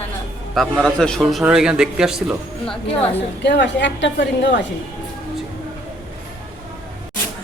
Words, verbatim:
তা আপনারা তো শ্বশুর শাশুড়ি এখানে দেখতে আসছিল? না, কেউ আসে কেউ আসে একটা পরিন্দও আসেনি।